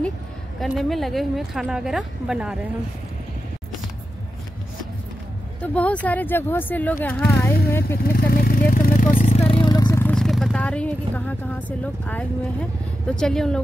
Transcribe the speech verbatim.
करने में लगे हुए, खाना वगैरह बना रहे हैं। तो बहुत सारे जगहों से लोग यहाँ आए हुए हैं पिकनिक करने के लिए। तो मैं कोशिश कर रही हूँ उन लोग से पूछ के बता रही हूँ कि कहाँ कहाँ से लोग आए हुए हैं। तो चलिए उन लोग